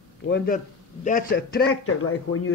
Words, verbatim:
When the, that's a tractor, like when you